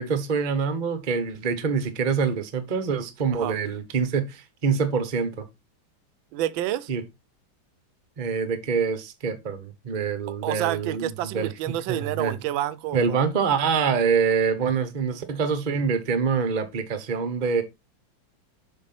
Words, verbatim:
Ahorita estoy ganando, que de hecho ni siquiera es el de Zetas, es como Ajá. del quince quince por ciento. ¿De qué es? Y eh, ¿de qué es? ¿Qué? Perdón. O, Del, o sea, ¿que, que del, estás del, invirtiendo ese dinero o en qué banco o del cómo? banco. Ah, eh, bueno, en este caso estoy invirtiendo en la aplicación de